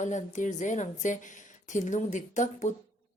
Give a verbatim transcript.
lan tir zen ang che thinlung dik tak put